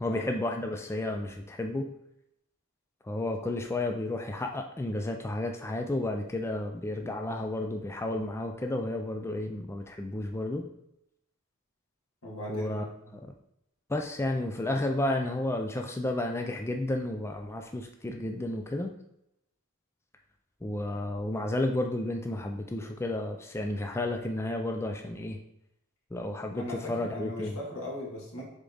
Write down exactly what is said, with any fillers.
هو بيحب واحدة بس هي مش بتحبه، فهو كل شوية بيروح يحقق إنجازات وحاجات في حياته، وبعد كده بيرجع لها برضه بيحاول معاها وكده، وهي برضه إيه ما بتحبوش برضه. وبعدين. وبس يعني، وفي الآخر بقى إن هو الشخص ده بقى ناجح جدا وبقى معاه فلوس كتير جدا وكده، و- ومع ذلك برضه البنت ما حبتوش وكده، بس يعني بيحرق لك النهاية برضه عشان إيه لو حبيت انا تتفرج فاكر، عليه انا مش تاني. فاكره قوي بس ممكن